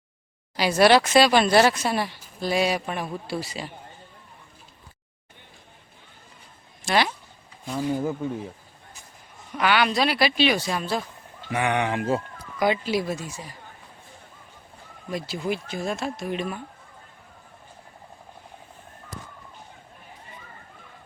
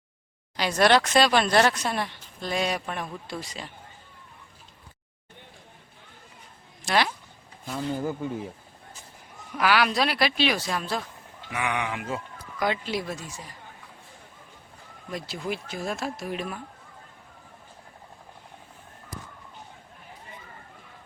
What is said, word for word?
અહીં જરાક છે પણ જરાક છે ને લે પણ હુતું છે હે આમે તો પીડ્યું આમ જો ને કેટલું છે આમ જો ના આમ જો કેટલી બધી છે બધું હુચ્યું હતા ધૂળમાં